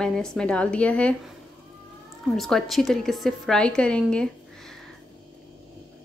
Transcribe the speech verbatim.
मैंने इसमें डाल दिया है और इसको अच्छी तरीके से फ्राई करेंगे।